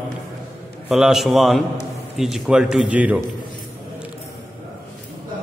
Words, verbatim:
plus one is equal to zero.